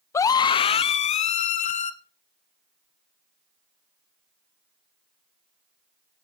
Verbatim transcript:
(no speech)